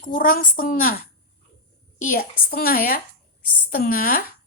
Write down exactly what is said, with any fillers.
kurang setengah. Iya, setengah ya. Setengah